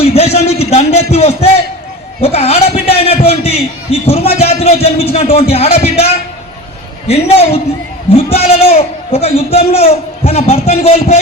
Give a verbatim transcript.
ఈ దేశానికి దండెత్తి వస్తే ఒక ఆడబిడ్డ అయినటువంటి ఈ కుర్మ జాతిలో జన్మించినటువంటి ఆడబిడ్డ ఎన్నో యుద్ధాలలో ఒక యుద్ధంలో తన భర్తను కోల్పోయి